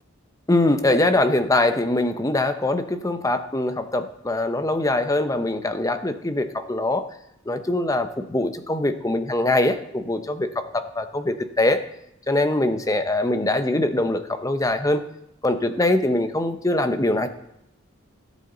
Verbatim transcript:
Ừm, ở giai đoạn hiện tại thì mình cũng đã có được cái phương pháp, ừm, học tập mà nó lâu dài hơn và mình cảm giác được cái việc học nó nói chung là phục vụ cho công việc của mình hàng ngày á, phục vụ cho việc học tập và công việc thực tế. Cho nên mình sẽ à, mình đã giữ được động lực học lâu dài hơn. Còn trước đây thì mình không chưa làm được điều này.